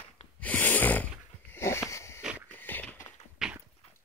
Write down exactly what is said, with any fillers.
(no speech)